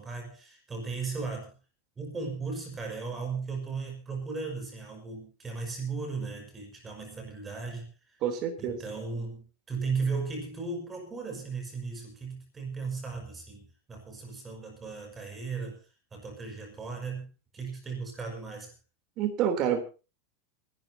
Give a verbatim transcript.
vai. Então tem esse lado. O concurso, cara, é algo que eu tô procurando, assim, algo que é mais seguro, né? Que te dá uma estabilidade. Com certeza. Então, tu tem que ver o que que tu procura, assim, nesse início, o que que tu tem pensado, assim, na construção da tua carreira, na tua trajetória, o que que tu tem buscado mais? Então, cara,